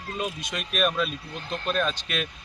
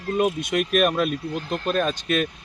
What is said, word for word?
গুলো বিষয়কে আমরা লিপিবদ্ধ করে আজকে